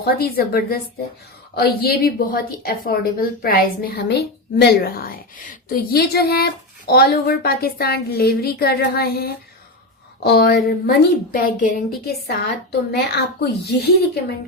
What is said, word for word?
बहुत ही जबरदस्त है और ये भी बहुत ही अफोर्डेबल प्राइस में हमें मिल रहा है। तो ये जो है ऑल ओवर पाकिस्तान डिलीवरी कर रहा है और मनी बैक गारंटी के साथ। तो मैं आपको यही रिकमेंड